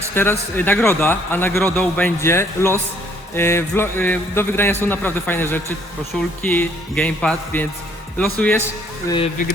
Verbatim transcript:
Teraz y, nagroda, a nagrodą będzie los. Y, w lo, y, do wygrania są naprawdę fajne rzeczy, koszulki, gamepad, więc losujesz, y, wygra